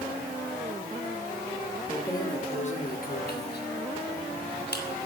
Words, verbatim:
Open the closing echo keys.